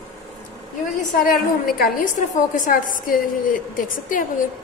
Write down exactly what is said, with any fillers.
ये वाले सारे आलू हम निकाल लिए इस तरफ के साथ, इसके देख सकते हैं आप अगर